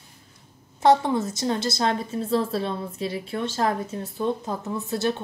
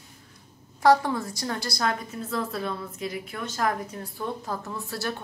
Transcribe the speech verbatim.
Tatlımız için önce şerbetimizi hazırlamamız gerekiyor. Şerbetimiz soğuk, tatlımız sıcak